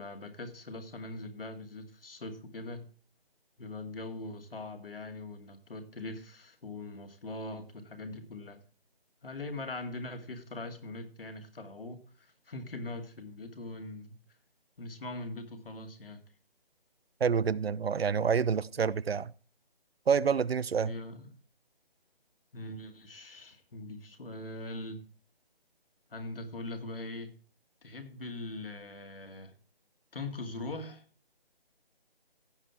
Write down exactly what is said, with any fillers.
فبكسل أصلا أنزل بقى بالذات في الصيف وكده، بيبقى الجو صعب يعني، وإنك تقعد تلف والمواصلات والحاجات دي كلها. ليه ما أنا عندنا في اختراع اسمه نت يعني اخترعوه، ممكن نقعد في البيت ون- ونسمعه من البيت وخلاص يعني. حلو جدا، اه يعني أؤيد الاختيار بتاعك. طيب يلا اديني سؤال. هي مش نديك سؤال. عندك أقول لك بقى إيه، تحب ال- تنقذ روح